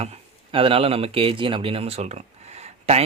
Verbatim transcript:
அதனால் நம்ம கேஜின் அப்படின்னு நம்ம சொல்கிறோம். டைம்